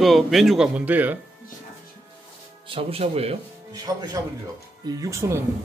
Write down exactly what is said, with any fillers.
그 메뉴가 뭔데요? 샤브샤브예요? 샤브샤브죠. 이 육수는